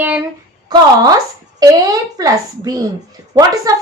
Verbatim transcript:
cos A plus B. What is the